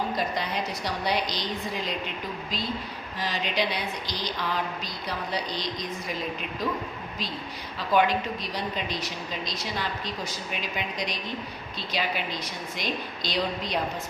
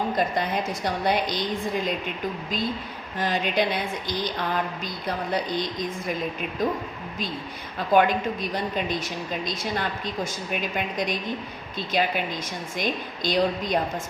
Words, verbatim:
करता है तो इसका मतलब है A is related to be, written as A R B का मतलब A is related to be according to given condition. Condition आपकी क्वेश्चन पे डिपेंड करेगी कि क्या कंडीशन से ए और बी आपस